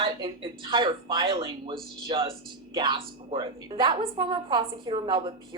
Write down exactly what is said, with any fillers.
That entire filing was just gasp-worthy. That was former prosecutor Melba Pierce.